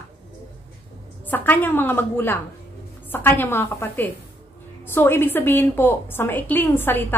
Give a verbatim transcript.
sa kanyang mga magulang, sa kanyang mga kapatid. So, ibig sabihin po, sa maikling salita,